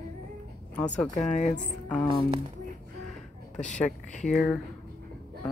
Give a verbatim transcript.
Also guys, um, the Sheikh here